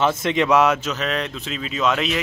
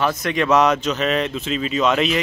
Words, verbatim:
हादसे के बाद जो है दूसरी वीडियो आ रही है।